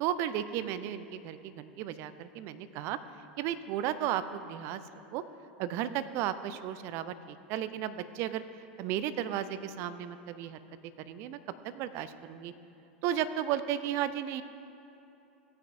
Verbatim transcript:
तो फिर देखिए मैंने उनके घर की घंटी बजा कर के मैंने कहा कि भई थोड़ा तो आप लोग लिहाज़ रखो। अ, घर तक तो आपका शोर-शराबा ठीक था, लेकिन अब बच्चे अगर मेरे दरवाज़े के सामने मतलब ये हरकतें करेंगे, मैं कब तक बर्दाश्त करूँगी? तो जब तो बोलते हैं कि हाँ जी, नहीं